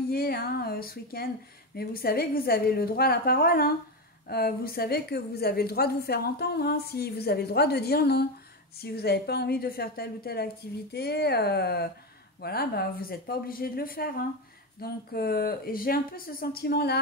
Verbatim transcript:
Hein, euh, ce week-end, mais vous savez que vous avez le droit à la parole, hein. euh, vous savez que vous avez le droit de vous faire entendre, hein, si vous avez le droit de dire non, si vous n'avez pas envie de faire telle ou telle activité, euh, voilà, ben, vous n'êtes pas obligé de le faire, hein. Donc euh, j'ai un peu ce sentiment là